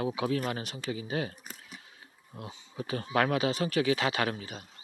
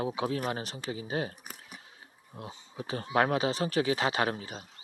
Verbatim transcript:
겁이 많은 성격인데 어, 그것도 말마다 성격이 다 다릅니다.